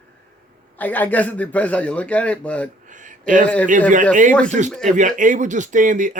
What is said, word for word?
I, I guess it depends how you look at it, but if, if, if, if you're able to if, if you're able to stay in the